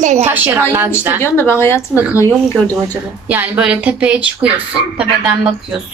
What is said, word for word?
Taş yaratlar işte. Diyorsun da ben hayatımda kanyon mu gördüm acaba? Yani böyle tepeye çıkıyorsun. Tepeden bakıyorsun.